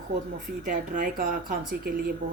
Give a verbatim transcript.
खुद मुफीद है, ड्राई का खांसी के लिए बहुत